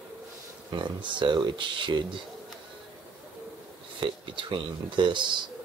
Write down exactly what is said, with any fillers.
and so it should fit between this